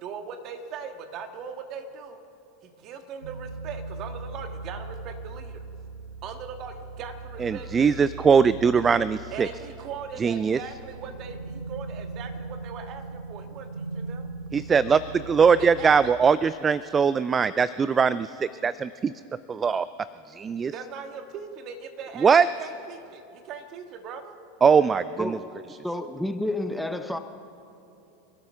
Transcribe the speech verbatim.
doing what they say, but not doing what they do. He gives them the respect, because under the law, you got to respect the leaders. Under the law, you got to respect. And Jesus quoted Deuteronomy six. Genius. Exactly what they, he quoted exactly what they were asking for. He wasn't teaching them. He said, love the Lord your God with all your strength, soul, and mind. That's Deuteronomy six. That's him teaching the law. Genius. That's not him teaching it. If they what? He can't teach it. He can't teach it, brother. Oh, my goodness gracious. So he didn't edify.